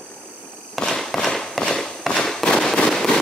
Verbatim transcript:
(no speech)